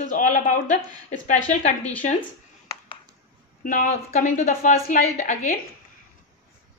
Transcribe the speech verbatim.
is all about the special conditions. Now coming to the first slide again.